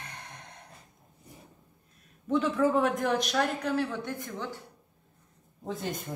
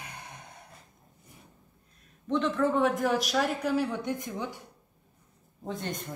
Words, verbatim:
Буду пробовать делать шариками вот эти вот, вот здесь вот.